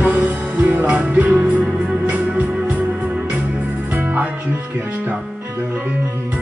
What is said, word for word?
What will I do? I just can't stop loving you.